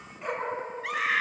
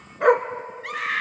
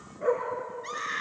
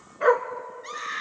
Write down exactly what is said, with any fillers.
(no speech)